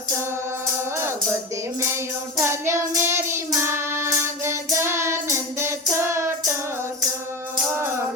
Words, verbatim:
गोदी में उठा लो मेरी मांग जानंद छोटो सो।